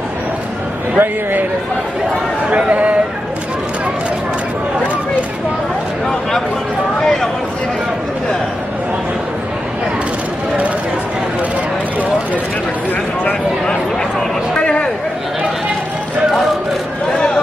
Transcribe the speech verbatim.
Right here, Hayden. Straight ahead. No, I want to say, I want to see how you did that. Straight ahead.